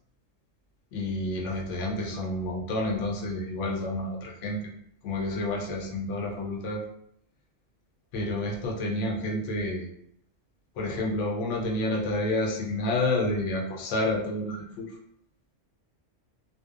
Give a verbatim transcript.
Y los estudiantes son un montón, entonces igual llaman a otra gente. Como que eso igual se hace en toda la facultad. Pero estos tenían gente, por ejemplo, uno tenía la tarea asignada de acosar a todos los del F U R F.